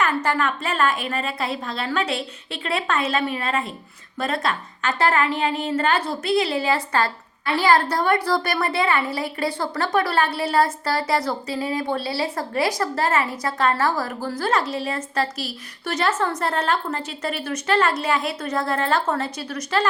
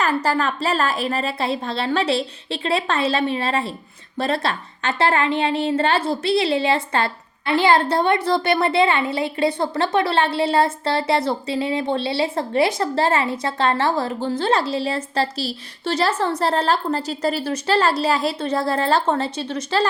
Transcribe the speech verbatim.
ताणताना आपल्याला येणाऱ्या काही भागांमध्ये इकडे पाहायला मिळणार आहे बरं का. आता राणी आणि इंद्रा झोपी गेलेले असतात आणि अर्धवट झोपेमध्ये राणीला इकडे स्वप्न पडू लागलेलं असतं. त्या जोगतिनीने बोललेले सगळे शब्द राणीच्या कानावर गुंजू लागलेले असतात की तुझ्या संसाराला कुणाची तरी दृष्ट लागली आहे, तुझ्या घराला कोणाची दृष्ट